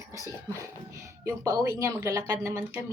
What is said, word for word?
Kasi yung pauwi nga maglalakad naman kami.